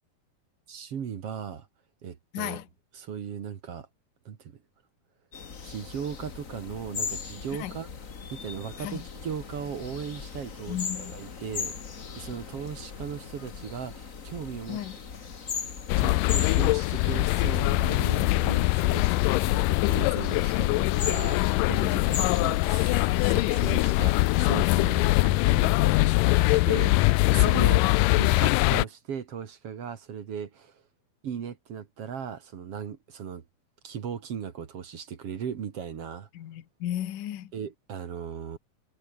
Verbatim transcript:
趣味は、えっと、はい。そういうなんか、なんていうのかな、起業家とかの、なんか起業はい。家みたいな若手起はい。業家を応援したい投資家がいて、その投資家の人たちが興味を持っはい。て投資をしてくれそうな会社とか、そういうのを探してるんですよ。最近だと、投して投資家がそれでいいねってなったら、そのなんその希望金額を投資してくれるみたいな、えええ、あのー